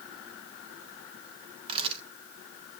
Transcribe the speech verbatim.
(no speech)